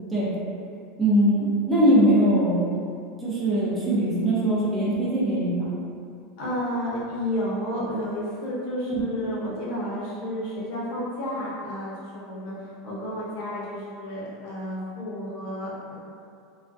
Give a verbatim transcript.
对，嗯，那你有没有就是去旅行的时候是别人推荐给你的？呃，有有一次就嗯。是我记得好像是学校放假，呃，就是我们我跟我家里就是，呃，父母和呃